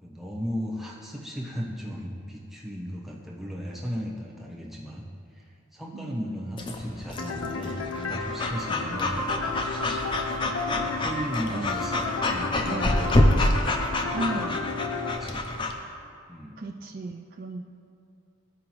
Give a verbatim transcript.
너무 학습식은 좀 비추인 것 같아. 물론 애 성향에 따라 다르겠지만 성과는 물론 학습식 잘 나오면 애가 좀 스트레스를 효율이 많아졌어. 그렇지. 그런